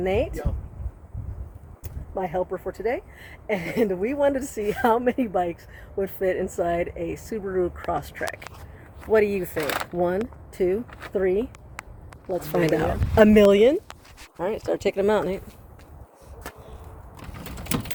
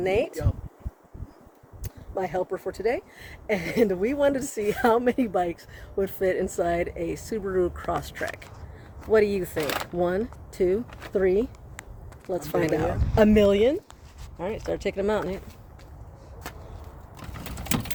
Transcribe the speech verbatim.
Nate, Yo. my helper for today, and we wanted to see how many bikes would fit inside a Subaru Crosstrek. What do you think? One, two, three? Let's a find million. out. A million? All right, start taking them out, Nate.